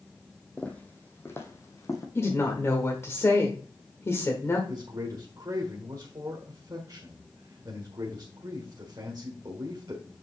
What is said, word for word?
He did not know what to say. He said nothing. His greatest craving was for affection, and his greatest grief the fancied belief that